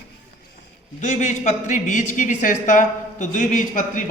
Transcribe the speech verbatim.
द्विबीजपत्री बीज की विशेषता, तो द्विबीजपत्री